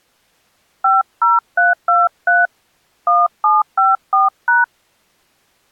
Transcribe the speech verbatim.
(no speech)